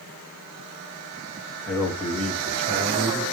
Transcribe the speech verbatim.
I don't believe the child